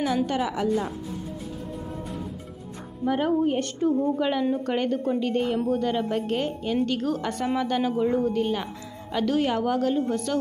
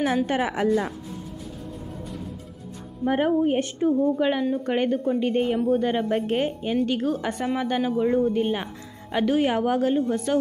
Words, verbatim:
ನಂತರ ಅಲ್ಲ. ಮರವು ಎಷ್ಟು ಹೂಗಳನ್ನು ಕಳೆದುಕೊಂಡಿದೆ ಎಂಬುದರ ಬಗ್ಗೆ ಎಂದಿಗೂ ಅಸಮಾಧಾನಗೊಳ್ಳುವುದಿಲ್ಲ. ಅದು ಯಾವಾಗಲೂ ಹೊಸ